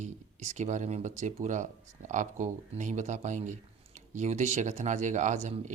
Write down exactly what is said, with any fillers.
इसके बारे में बच्चे पूरा आपको नहीं बता पाएंगे। ये उद्देश्य कथन आ जाएगा। आज हम